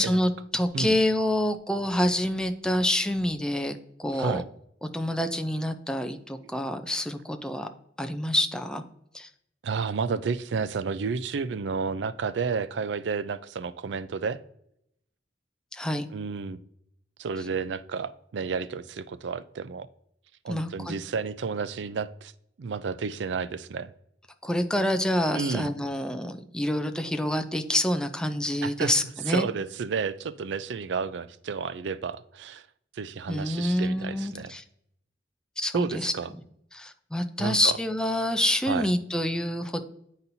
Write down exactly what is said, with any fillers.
その時うん。計をこう始めた趣味で、はい。こう、お友達になったりとかすることはありました？ああ、まだできてないです。あの、YouTube の中で、界隈でなんかそのコメントで、はい。うん、それでなんかね、やり取りすることはあっても、ほんま、ことに実際に友達になって、まだできてないですね。これからじゃあ、すあうん。の、色々と広がっていきそうな感じですかね？そうですね。ちょっとね、趣味が合うが人がいれば、ぜひう話してみたいでーん。すね。どうそうですか？ですか？なんか私は趣はい。味というほ